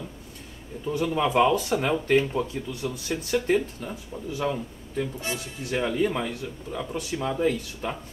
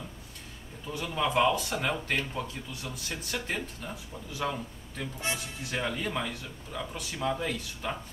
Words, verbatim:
Eu estou usando uma valsa, né? O tempo aqui eu estou usando cento e setenta, né? Você pode usar um tempo que você quiser ali, mas aproximado é isso, tá?